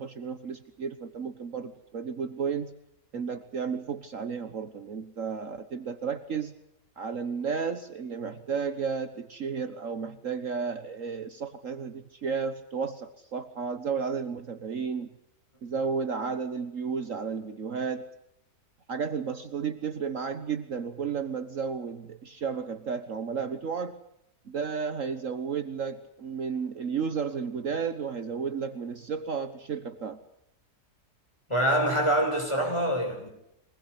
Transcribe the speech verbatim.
تاخدش منهم فلوس كتير، فانت ممكن برضه تبقى دي جود بوينت انك تعمل فوكس عليها برضه، ان انت تبدا تركز على الناس اللي محتاجه تتشهر او محتاجه آه، الصفحه بتاعتها تتشاف، توثق الصفحه، تزود عدد المتابعين، تزود عدد الفيوز على الفيديوهات. الحاجات البسيطه دي بتفرق معاك جدا، وكل ما تزود الشبكه بتاعت العملاء بتوعك ده هيزود لك من اليوزرز الجداد، وهيزود لك من الثقه في الشركه بتاعتك. وانا اهم حاجه عندي الصراحه يعني